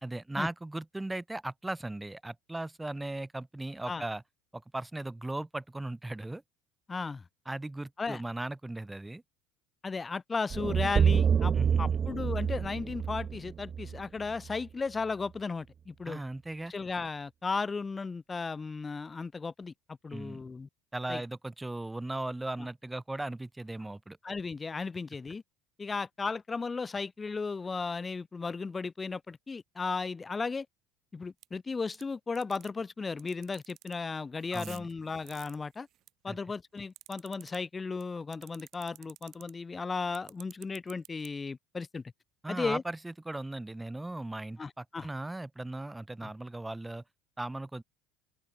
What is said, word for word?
అదే. ఆ! నాకు గుర్తుండైతే 'అట్లాస్' అండి. 'అట్లాస్' అనే కంపెనీ ఒక, ఆ! ఒక పర్సన్ ఏదో గ్లోబ్ పట్టుకొనుంటాడు. ఆ! అది గుర్తు అదే. మా నాన్నకుండేదది. అదే 'అట్లాసు', 'ర్యాలీ' అప్ హుహు. అప్పుడు అంటే నైన్టీన్ ఫార్టీస్, థర్టీస్ అక్కడ సైకిలే చాలా గొప్పదనమాట. ఆ! ఇప్పుడు అంతేగా. యాక్చువల్‌గా కారున్నంత హ్మ్, అంత గొప్పది. అప్పుడు హ్మ్. చాలా సైకిల్. ఏదో కొంచెం ఉన్నవాళ్ళు ఆ! అన్నట్టుగా కూడా అనిపిచ్చేదేమో అప్పుడు. అనిపించే అనిపించేది. ఇక ఆ కాలక్రమంలో సైకిళ్ళు వ అనేవి ఇప్పుడు మరుగున పడిపోయినప్పటికీ ఆహ్, ఇది అలాగే ఇప్పుడు ప్రతి వస్తువు కూడా భద్రపరుచుకునేవారు. మీరిందాక చెప్పిన గడియారం అవునండి. లాగా అనమాట. అదే. భద్రపరుచుకొని కొంతమంది సైకిళ్ళు, కొంతమంది కార్లు, కొంతమంది ఇవి అలా ఉంచుకునేటువంటి పరిస్థితి ఉంటాయి. ఆ! అయితే ఆ పరిస్థితి కూడా ఉందండి. నేను మా ఆ! ఇంటి ఆ! పక్కన ఎప్పుడన్నా అంటే నార్మల్‌గా వాళ్ళు సామాను కొ